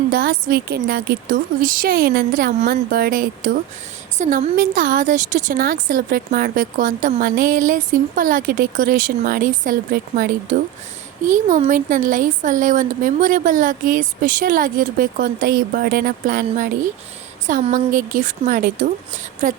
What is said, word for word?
Das weekend ಆಗಿತ್ತು. ವಿಷಯ ಏನಂದರೆ ಅಮ್ಮನ ಬರ್ಡೇ ಇತ್ತು. ಸೊ ನಮ್ಮಿಂದ ಆದಷ್ಟು ಚೆನ್ನಾಗಿ ಸೆಲೆಬ್ರೇಟ್ ಮಾಡಬೇಕು ಅಂತ ಮನೆಯಲ್ಲೇ ಸಿಂಪಲ್ಲಾಗಿ ಡೆಕೋರೇಷನ್ ಮಾಡಿ ಸೆಲೆಬ್ರೇಟ್ ಮಾಡಿದ್ದು. ಈ ಮೂಮೆಂಟ್ ನನ್ನ ಲೈಫಲ್ಲೇ ಒಂದು ಮೆಮೊರೇಬಲ್ ಆಗಿ ಸ್ಪೆಷಲ್ ಆಗಿರಬೇಕು ಅಂತ ಈ ಬರ್ಡೇನ ಪ್ಲ್ಯಾನ್ ಮಾಡಿ ಸೊ ಅಮ್ಮಂಗೆ ಗಿಫ್ಟ್ ಮಾಡಿದ್ದು. ಪ್ರತಿ